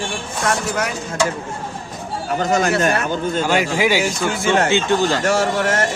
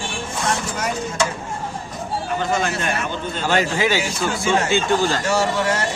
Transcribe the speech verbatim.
আবার একটু হেঁটে সত্যি একটু বোঝা দেওয়ার পরে